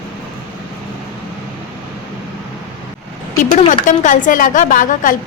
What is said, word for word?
ఇప్పుడు మొత్తం కలిసేలాగా బాగా కలుపు